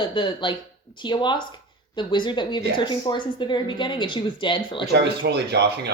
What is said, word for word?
the, the like Tiawask, the wizard that we have been yes. searching for since the very beginning, and she was dead for like Which a I week. was totally joshing.